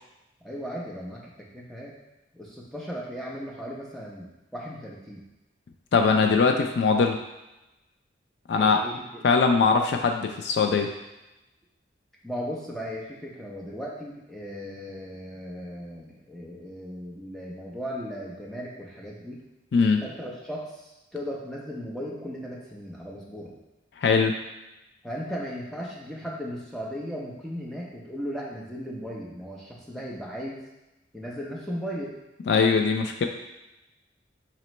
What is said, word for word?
ايوه عادي، لو معاك التكلفه اهي، وال ستاشر هتلاقيه عامل له حوالي مثلا واحد وتلاتين. طب انا دلوقتي في معضلة. ايه انا ايه فعلا ما اعرفش حد في السعودية. ما هو بص بقى، هي في فكره، هو دلوقتي آه، آه، موضوع الجمارك والحاجات دي، امم. انت الشخص تقدر تنزل موبايل كل ثلاث سنين على باسبور. حلو. فانت ما ينفعش تجيب حد من السعوديه مقيم هناك وتقول له لا نزل لي موبايل، ما هو الشخص ده هيبقى عايز ينزل نفسه موبايل. ايوه دي مشكلة.